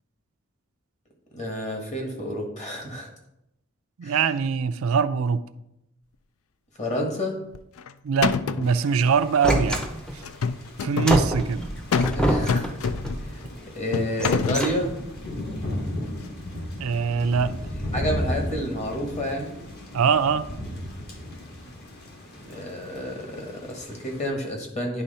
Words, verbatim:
آه فين في أوروبا؟ يعني في غرب أوروبا. فرنسا. لا بس مش غرب أوي يعني، في النص كده. آه إيطاليا. آه لا. حاجة من الحاجات المعروفة يعني. اه اه. آه أصل كده كده مش أسبانيا.